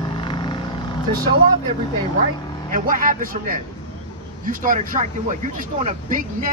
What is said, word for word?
to show off everything, right? And what happens from that? You start attracting what? You're just throwing a big net.